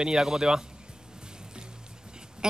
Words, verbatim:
Bienvenida, ¿cómo te va?